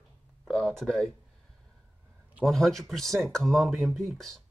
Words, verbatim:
uh, today. one hundred percent Colombian peaks.